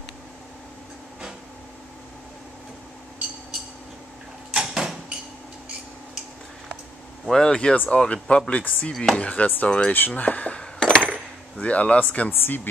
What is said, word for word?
Well, here's our Republic Sea Bee restoration, the Alaskan sea bee.